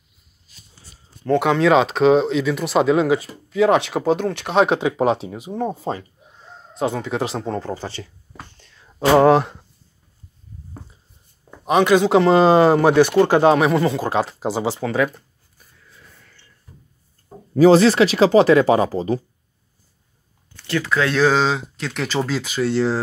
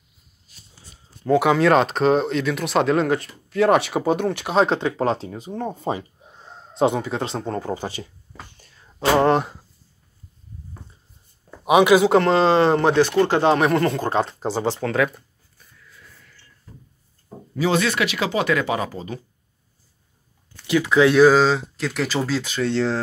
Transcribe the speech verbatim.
M-a cam mirat că e dintr-un sat de lângă, era și că pe drum, și că hai că trec pe la tine. Zic, no, fine. Stați un pic că trebuie să-mi pun o probă aici. Uh, am crezut că mă, mă descurcă, dar mai mult m-am încurcat, ca să vă spun drept. Mi-au zis că, că poate repara podul. Chit că e, chit că e ciobit și e